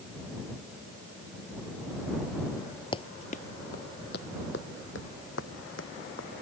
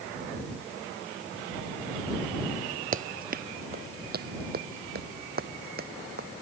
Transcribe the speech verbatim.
(no speech)